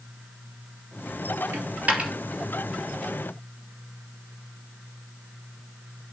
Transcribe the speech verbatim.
(no speech)